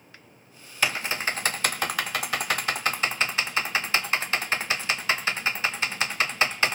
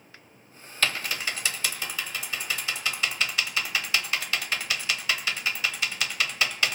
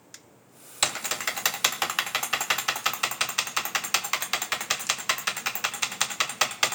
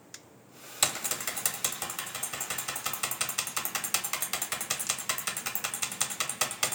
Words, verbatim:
(no speech)